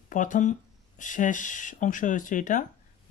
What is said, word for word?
প্রথম শেষ অংশ হচ্ছে এটা